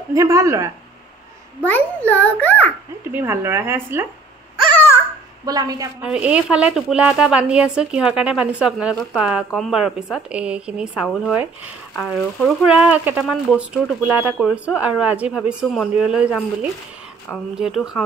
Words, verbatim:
নে ভাল লৰা ভাল লগা তুমি ভাল লৰাহে আছিলা বলা আমি আৰু এইফালে টুপুলা এটা বান্ধি আছো কিহৰ কাৰণে বান্ধিছো আপোনালোকক কম বাৰ পিছত এইখিনি চাউল হয় আৰু সৰু সুৰা কেটামান বস্তুৰ টুপুলা এটা কৰিছো আৰু আজি ভাবিছো মন্দিৰলৈ যাম বুলি যেহেতু